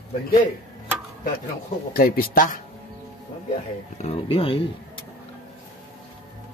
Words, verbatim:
Ba, hindi. Tatanong ko. Kay pista? Biyahe. Oh, biyahe.